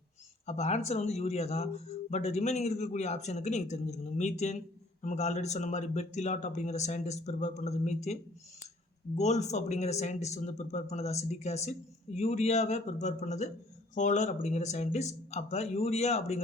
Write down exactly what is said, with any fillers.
அப்போ ஆன்சர் வந்து யூரியா தான். பட் ரிமைனிங் இருக்கக்கூடிய ஆப்ஷனுக்கு நீங்கள் தெரிஞ்சுக்கணும். மீத்தேன் நமக்கு ஆல்ரெடி சொன்ன மாதிரி பெர்த்திலாட் அப்படிங்கிற சயின்டிஸ்ட் ப்ரிப்பேர் பண்ணது மீத்தேன். கோல்ஃப் அப்படிங்கிற சயின்டிஸ்ட் வந்து ப்ரிப்பேர் பண்ணது அசிட்டிக் ஆசிட். யூரியாவை ப்ரிப்பேர் பண்ணது ஹோலர் அப்படிங்கிற சயின்டிஸ்ட். அப்போ யூரியா அப்படிங்கிற